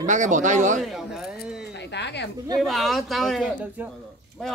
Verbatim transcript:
Mang cái bỏ tay nữa. Đại tá kìa. Cái bảo tao này.